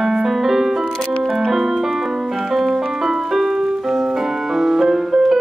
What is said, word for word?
(no speech)